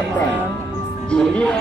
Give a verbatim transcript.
Junior